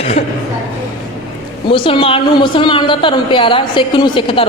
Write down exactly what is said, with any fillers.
ਮੁਸਲਮਾਨ ਨੂੰ ਮੁਸਲਮਾਨ ਦਾ ਧਰਮ ਪਿਆਰਾ, ਸਿੱਖ ਨੂੰ ਸਿੱਖ ਧਰਮ